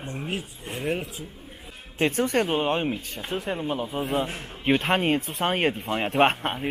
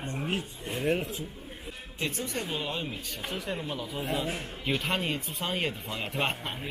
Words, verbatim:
农民来了做。对，舟山路老有名气啊！舟山路嘛，老早是犹太人做生意的地方呀，对吧？